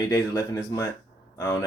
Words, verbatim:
Eight days are left in this month. I don't know.